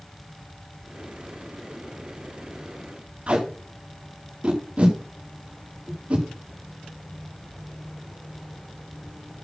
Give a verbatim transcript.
(no speech)